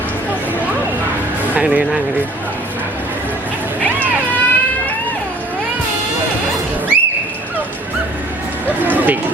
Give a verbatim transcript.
นั่งดีนั่งดีติ